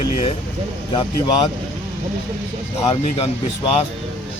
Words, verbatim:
के लिए जातिवाद, धार्मिक अंधविश्वास